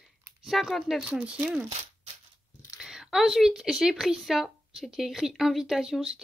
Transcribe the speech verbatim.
cinquante-neuf centimes. Ensuite, j'ai pris ça. C'était écrit invitation.